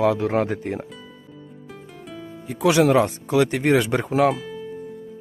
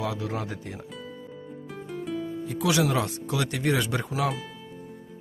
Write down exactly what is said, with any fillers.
Дурна дитина. І кожен раз, коли ти віриш брехунам,